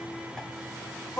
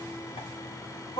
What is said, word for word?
(no speech)